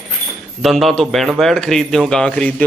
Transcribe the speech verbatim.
ਦੰਦਾਂ ਤੋਂ ਬਿਨ ਵੈੜ ਖਰੀਦਦੇ ਹੋ, ਗਾਂ ਖਰੀਦਦੇ ਹੋ?